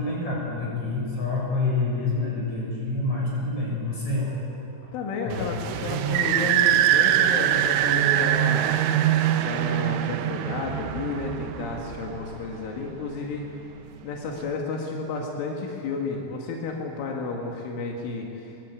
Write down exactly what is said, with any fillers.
Também, cara, por aqui, só a correria mesmo, né, do dia a dia, mas tudo bem. E você? Também aquela, aquela correria que sempre, né, feriado ali, né, tentar assistir algumas coisas ali. Inclusive, nessas férias estou assistindo bastante filme. Você tem acompanhado algum filme aí que